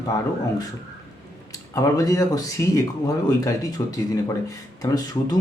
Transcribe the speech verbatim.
বারো অংশ। আবার বলছি দেখো সি এককভাবে ওই কাজটি ছত্রিশ দিনে করে, তার মানে শুধু